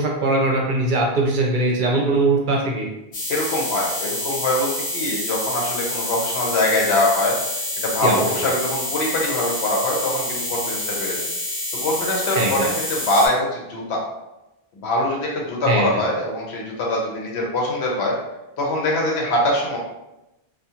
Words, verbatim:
পোশাক পরার কারণে আপনার নিজে আত্মবিশ্বাস বেড়ে গেছে এমন কোনো মুহূর্ত আছে কি? এরকম হয় এরকম হয় বলতে কি যখন আসলে কোনো প্রফেশনাল জায়গায় যাওয়া হয় এটা ভালো পোশাক যখন পরিপাটিভাবে পরা হয় তখন কিন্তু কনফিডেন্সটা বেড়ে যায়। তো কনফিডেন্সটা অনেক ক্ষেত্রে বাড়ায় হচ্ছে জুতা। ভালো যদি একটা জুতা পরা হয় এবং সেই জুতাটা যদি নিজের পছন্দের হয় তখন দেখা যায় যে হাঁটার সময়